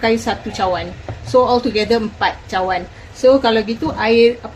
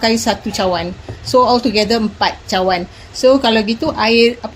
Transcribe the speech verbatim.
pakai satu cawan. So altogether empat cawan. So kalau gitu air